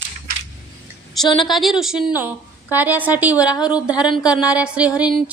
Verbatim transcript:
शौनकादी ऋषींनो कार्यासाठी वराह रूप धारण करणाऱ्या श्रीहरींची